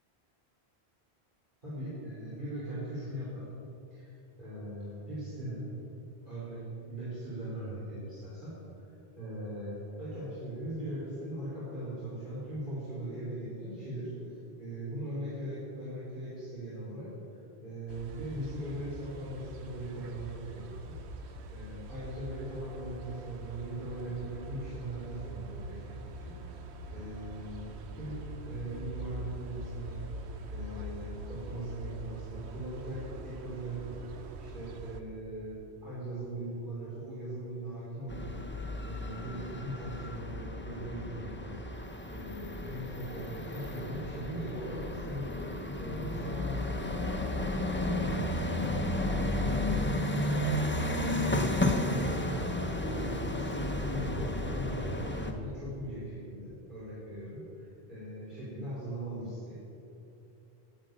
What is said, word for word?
Tabii e, bir rekabetçi şunu yapar. E, bir sitenin, örneğin web site üzerinden örnek vereyim istersen. E, backend dediğimiz bir web sitenin arka planda çalışan, tüm fonksiyonları yerine getiren kişidir. E, bunu örnek vererek, vermek gerekirse genel olarak, e, birincisi böyle veri sorgulamasını, veri tabanını oluşturur. E, ayrıca veri tabanında bulunan sorunları, veri tabanında bulunan tüm işlemlerden sorumlu olur backend'deki. E, tüm e, uygulama yazılımcısını, e, kodlamasını, yazılmasını, kullanıcıya ilk özellik, işte e, hangi yazılım dilini kullanıyorsa o yazılım diline hakim olup e, buradaki tüm fonksiyonları özelliklerini e, en çok en sorumlu kişinin yeri olarak sitenin yönetimi. Sitenin sağlaması aslında çökmeyecek şekilde, örnek veriyorum, e, şekilde hazırlamalıdır siteyi.